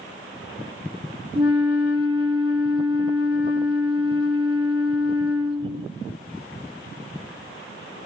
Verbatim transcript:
(no speech)